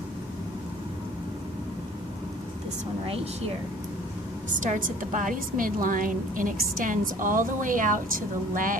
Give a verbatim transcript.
This one right here. Starts at the body's midline and extends all the way out to the leg.